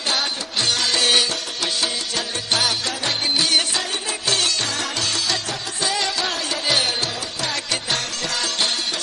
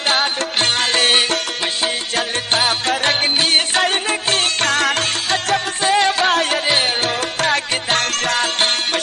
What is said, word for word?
dot फाले मशी जलता परगनी सैन की कान जब से वायरे रोका के दंगा